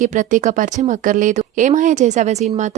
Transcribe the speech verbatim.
ఈ ప్రత్యేక పరిచయం అక్కర్లేదు. ఏ మాయ చేసావే సినిమాతో